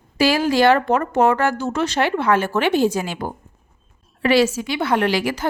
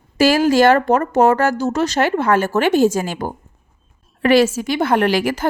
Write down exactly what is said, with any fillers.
তেল দেওয়ার পর পরোটার দুটো সাইড ভালো করে ভেজে নেব। রেসিপি ভালো লেগে থাকলে